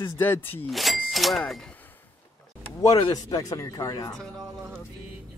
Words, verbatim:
This is dead tee swag. What are the specs on your car now?